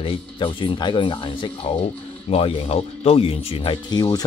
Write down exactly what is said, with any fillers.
你就算睇佢顏色好、外形好，都完全係跳出